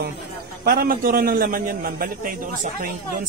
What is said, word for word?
Para magkaroon ng laman yan, ma'am, balik tayo doon sa crank, doon